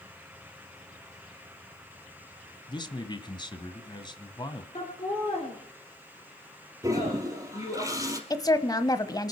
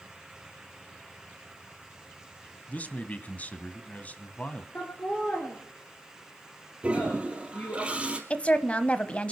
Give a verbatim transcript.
This may be considered as violent. It's certain I'll never be